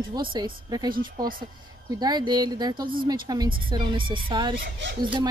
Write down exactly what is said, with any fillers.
de vocês, para que a gente possa cuidar dele, dar todos os medicamentos que serão necessários e os demais